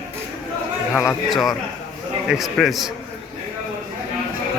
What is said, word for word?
ঢালার চর এক্সপ্রেস